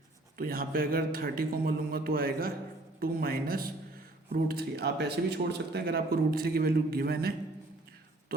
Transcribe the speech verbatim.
तो यहाँ पे अगर थर्टी कॉमन लूँगा तो आएगा टू माइनस रूट थ्री। आप ऐसे भी छोड़ सकते हैं अगर आपको रूट थ्री की वैल्यू गिवन है। तो